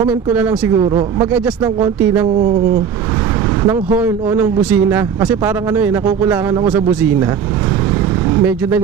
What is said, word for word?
Comment ko na lang siguro, mag-adjust ng konti ng ng horn o ng busina, kasi parang ano eh, nakukulangan ako sa busina. Medyo